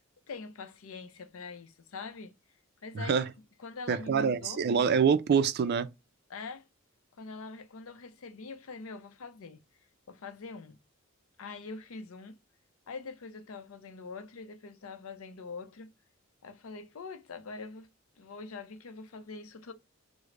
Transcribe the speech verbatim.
tenho paciência pra isso, sabe? Mas aí, quando ela Até me parece. É, mandou, lo- é o oposto, né? né? Quando ela, quando eu recebi, eu falei, meu, eu vou fazer. Vou fazer um. Aí eu fiz um. Aí depois eu tava fazendo outro, e depois eu tava fazendo outro. Aí eu falei, putz, agora eu vou, vou, já vi que eu vou fazer isso